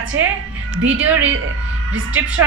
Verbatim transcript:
আছে video description